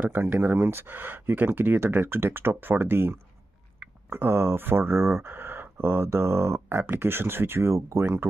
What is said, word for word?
desktop container means you can create a desktop for the uh, for uh, the applications which you are going to